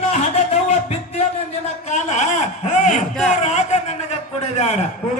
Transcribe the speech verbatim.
ಹಗದವ್ವ ಬಿದ್ದೇನ ನಿನ್ನ ಕಾಲ ರಾಗ ನನಗ ಕೊಡಬೇಡ.